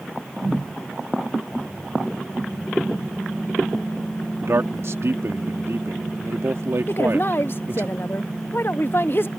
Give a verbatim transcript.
Darkness deepened and deepened. We both lay quiet. Speaking of knives, said another, why don't we find his...